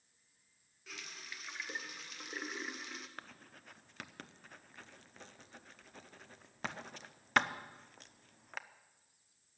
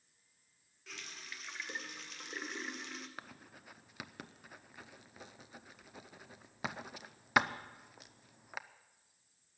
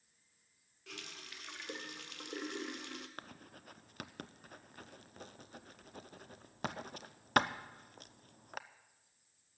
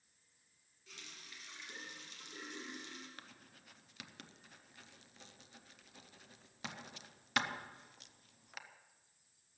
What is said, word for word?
(no speech)